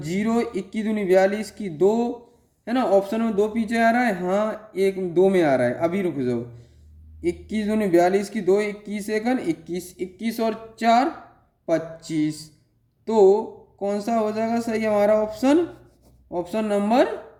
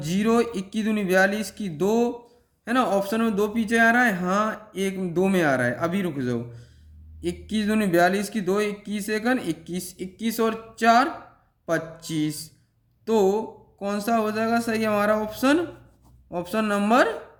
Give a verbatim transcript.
zero, इक्की दूनी बयालीस की दो, है ना, ऑप्शन में दो पीछे आ रहा है, हाँ एक दो में आ रहा है, अभी रुक जाओ, इक्कीस दूनी बयालीस की दो, इक्कीस सेकंड, इक्कीस, इक्कीस और चार पच्चीस, तो कौन सा हो जाएगा सही हमारा ऑप्शन, ऑप्शन नंबर